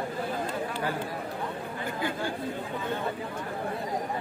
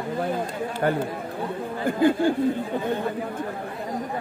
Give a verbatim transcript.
खाली